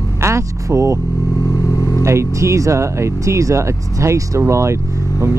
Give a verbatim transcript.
ask for a teaser, a teaser, a taster ride from